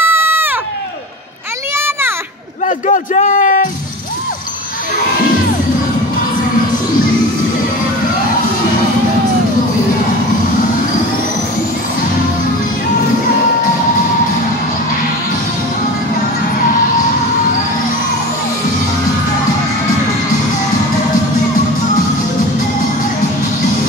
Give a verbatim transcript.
Eliana! Let's go, Jane!